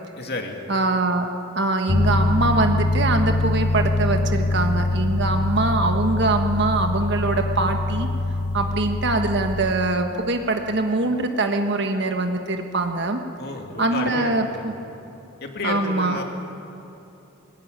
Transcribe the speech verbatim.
சரி. ஆ, ஆ எங்க அம்மா வந்துட்டு அந்த புகைப்படத்த வச்சிருக்காங்க. எங்க அம்மா, அவங்க அம்மா, அவங்களோட பாட்டி அப்டின்ட்டு அதுல அந்த புகைப்படத்துல மூன்று தலைமுறையினர் வந்துட்டு இருப்பாங்க. ஓ! ரொம்ப அந்த அருமையா பு இருக்குங்க. எப்படி ஆமா. எடுத்திருந்தாங்க?